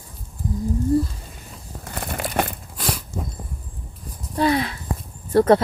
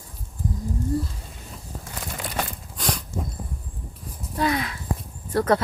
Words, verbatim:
สุขภาพ